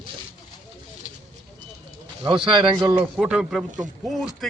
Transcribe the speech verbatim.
వ్యవసాయ రంగంలో కూటమి ప్రభుత్వం పూర్తి